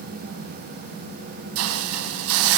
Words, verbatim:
(no speech)